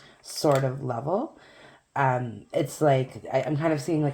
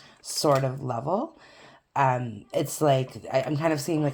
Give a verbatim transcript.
sort of level. Um, it's like, I, I'm kind of seeing like